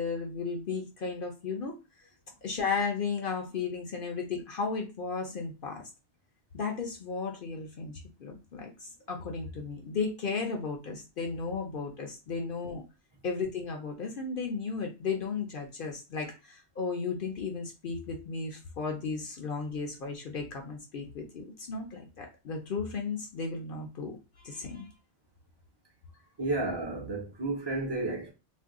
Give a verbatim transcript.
There will be kind of, you know, sharing our feelings and everything, how it was in past. That is what real friendship look like, according to me. They care about us, they know about us, they know everything about us, and they knew it. They don't judge us like, oh, you didn't even speak with me for these long years. Why should I come and speak with you? It's not like that. The true friends, they will not do the same. Yeah, the true friends, they